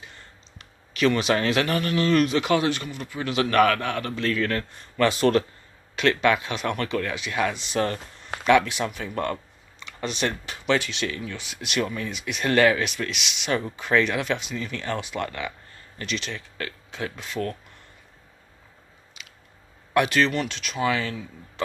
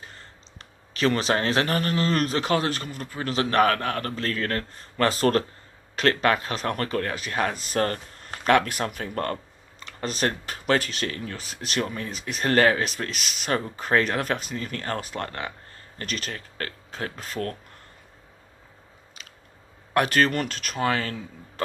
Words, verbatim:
Killmonger saying, he's like, no, no, no, the car just come from the bridge. I was like, nah, nah, I don't believe you. And then when I saw the clip back, I was like, oh my god, it actually has. So that'd be something. But as I said, wait till you see it and you'll see what I mean. It's, it's hilarious, but it's so crazy. I don't think I've seen anything else like that in a G T A clip before. I do want to try and